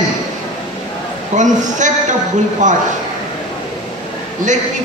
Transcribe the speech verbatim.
concept of Gulpaj. Let me